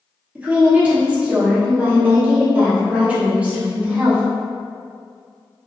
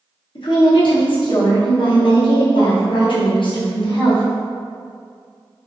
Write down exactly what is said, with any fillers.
The queen undertook this cure, and by a medicated bath gradually restored him to health.